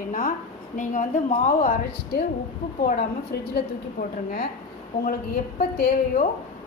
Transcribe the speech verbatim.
அப்படின்னா நீங்கள் வந்து மாவு அரைச்சிட்டு உப்பு போடாமல் ஃப்ரிட்ஜில் தூக்கி போட்டுருங்க. உங்களுக்கு எப்போ தேவையோ